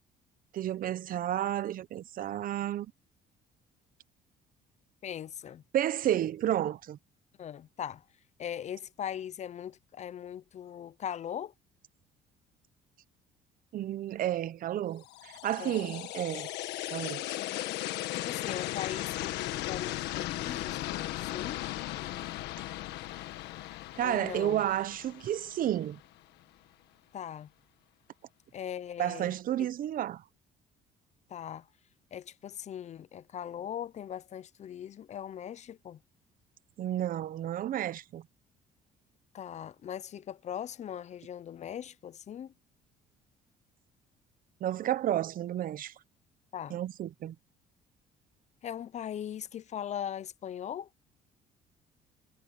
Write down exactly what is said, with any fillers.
Deixa eu pensar, deixa eu pensar. Pensa. Pensei, pronto. Ah, tá. É, esse país é muito, é muito calor? Hum, É, calor. Assim, É. é, calor. Tipo assim, é um país que é muito turístico, assim. Ou Cara, eu não? acho que sim. Tá. É, Bastante turismo lá. tá. É tipo assim, é calor, tem bastante turismo. É o México? Não, não é o México. Tá. Mas fica próximo à região do México, assim? Não fica próximo do México. Tá. Não fica. É um país que fala espanhol?